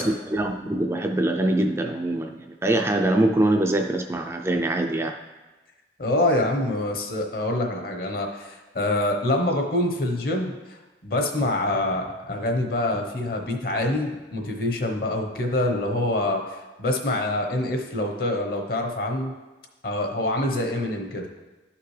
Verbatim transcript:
أنا برضه باحب الأغاني جدًا عمومًا يعني، في أي حاجة أنا ممكن وأنا باذاكر أسمع أغاني عادي يعني. آه يا عم بس أقول لك على حاجة، أنا آآ لمّا باكون في الgym باسمع أغاني بقى فيها beat عالي motivation بقى وكده، اللي هو باسمع إن إف لو ت لو تعرف عنه، آآ هو عامل زي Eminem كده.